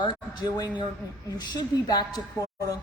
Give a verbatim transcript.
aren't doing your, you should be back to quote unquote